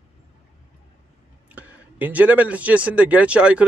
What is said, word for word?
İnceleme neticesinde gerçeğe aykırı